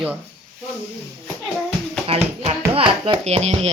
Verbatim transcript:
જો ખાલી આટલો આટલો તેની